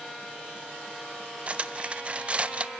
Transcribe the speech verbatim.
(no speech)